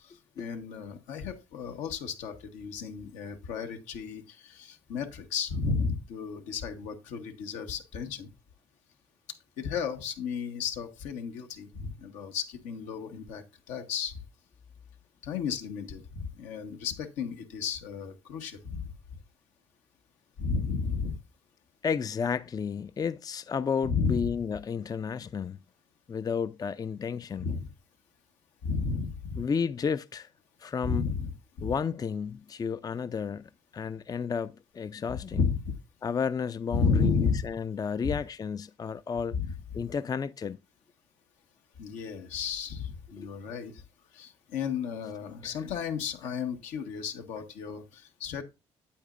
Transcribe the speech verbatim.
And uh, I have uh, also started using uh, priority metrics to decide what truly deserves attention. It helps me stop feeling guilty about skipping low impact tasks. Time is limited, and respecting it is uh, crucial. Exactly. It's about being uh, international without uh, intention. We drift from one thing to another and end up exhausting. Awareness, boundaries, and uh, reactions are all interconnected. Yes, you are right. And uh, sometimes I am curious about your strat-